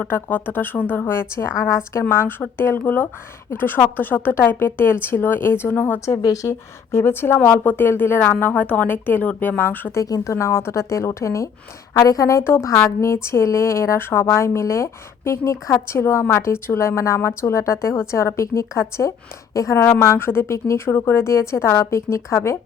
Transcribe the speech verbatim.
ওটা কতটা সুন্দর হয়েছে। আর আজকের মাংসর তেলগুলো একটু শক্ত শক্ত টাইপের তেল ছিল, এই জন্য হচ্ছে বেশি ভেবেছিলাম অল্প তেল দিলে রান্না হয়তো অনেক তেল উঠবে মাংসতে, কিন্তু না, অতটা তেল ওঠেনি। আর এখানেই তো ভাগ্নি ছেলে এরা সবাই মিলে পিকনিক খাচ্ছিল মাটির চুলায়, মানে আমার চুলাটাতে হচ্ছে ওরা পিকনিক খাচ্ছে। এখানে ওরা মাংস দিয়ে পিকনিক শুরু করে দিয়েছে, তারা পিকনিক খাবে।